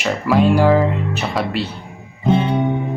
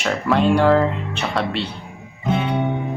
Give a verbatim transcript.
sharp minor, tsaka B.